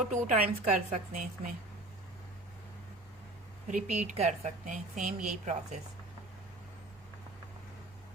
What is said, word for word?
Two times कर सकते हैं, इसमें रिपीट कर सकते हैं, सेम यही प्रोसेस।